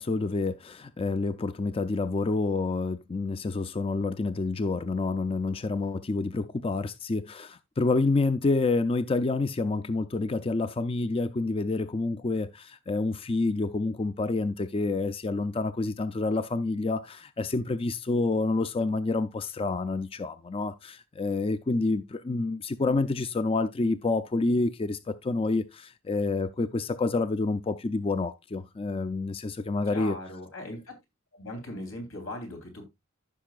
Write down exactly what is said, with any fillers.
dove, ehm, le opportunità di lavoro, nel senso, sono all'ordine del giorno, no, non non c'era motivo di preoccuparsi. Probabilmente noi italiani siamo anche molto legati alla famiglia e quindi vedere comunque, ehm, un figlio, comunque un parente che si allontana così tanto dalla famiglia è sempre visto, non lo so, in maniera un po' strana, diciamo, no, ehm, e quindi pr mhmm, sicuramente ci sono altri popoli che rispetto a noi, ehm, que questa cosa la vedono un po' più di buon occhio, ehm, nel senso che magari Chiaro. Eh, infatti è anche un esempio valido che tu